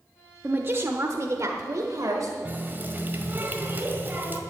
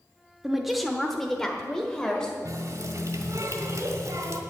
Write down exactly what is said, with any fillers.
The magician wants me to get three hairs.